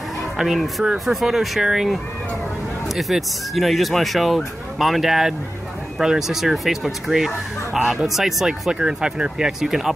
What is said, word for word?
I mean, for, for photo sharing, if it's, you know, you just want to show mom and dad, brother and sister, Facebook's great. Uh, but sites like Flickr and five hundred P X, you can up